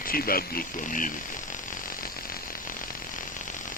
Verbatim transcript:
Kibadlott a Milka.